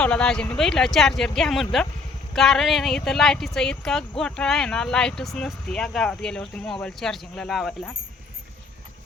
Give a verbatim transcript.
लावला दाजीने बघितलं चार्जर घ्या म्हणलं, कारण आहे ना इथं लाईटीचा इतका घोटाळा आहे ना, लाईटच नसते या गावात गेल्यावरती मोबाईल चार्जिंगला लावायला.